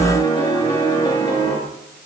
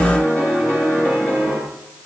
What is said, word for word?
(no speech)